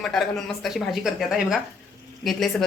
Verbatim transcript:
मटार घालून मस्त अशी भाजी करते. आता हे बघा घेतले सगळं